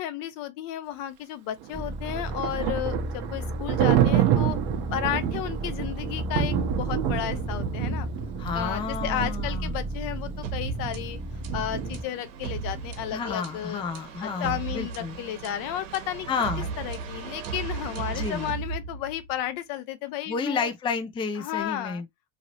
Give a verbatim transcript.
Families होती हैं, वहाँ के जो बच्चे होते हैं और जब वो स्कूल जाते हैं तो पराठे उनकी ज़िंदगी का एक बहुत बड़ा हिस्सा होते हैं ना। अ, जैसे आजकल के हाँ। बच्चे हैं वो तो कई सारी अ, चीज़ें रख के ले जाते हैं अलग-अलग, हाँ, हाँ, अ, हाँ, चाउमीन रख के बिल्कुल। ले जा रहे हैं और पता नहीं किस-किस हाँ, तरह की। लेकिन हमारे जी। ज़माने में तो वही पराठे चलते थे भई, वही जो लाइफ़लाइन थे सही हाँ, में।